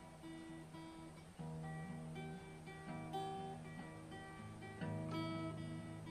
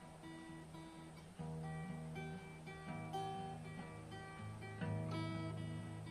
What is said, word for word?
(no speech)